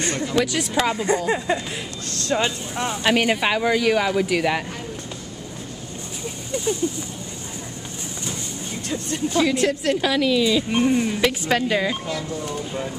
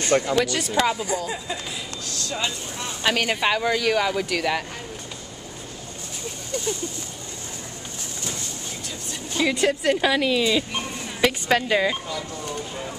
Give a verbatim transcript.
Like, which is probable. Shut up. I mean, if I were you, I would do that. Q-tips and honey. Q-tips and honey. Mm. Big spender.